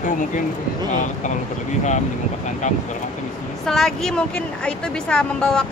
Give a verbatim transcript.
Itu mungkin uh, terlalu berlebihan, menyinggung perasaan kamu segala macam. Selagi mungkin itu bisa membawa